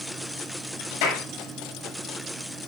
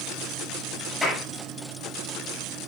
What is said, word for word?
(no speech)